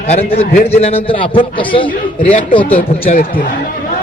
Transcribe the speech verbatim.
कारण तिथे भेट दिल्यानंतर आपण कसं रिॲक्ट होतोय पुढच्या व्यक्तीला.